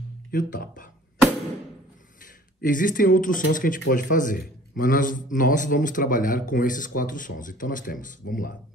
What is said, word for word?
e o tapa. Existem outros sons que a gente pode fazer, mas nós, nós vamos trabalhar com esses quatro sons. Então nós temos, vamos lá.